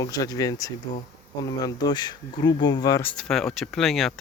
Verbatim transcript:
ogrzać więcej, bo on ma dość grubą warstwę ocieplenia.